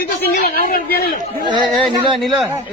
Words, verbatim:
নিল নিল